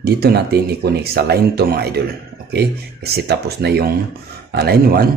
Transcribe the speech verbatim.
dito natin i-connect sa line to mga idol. Okay? Kasi tapos na yung uh, line one.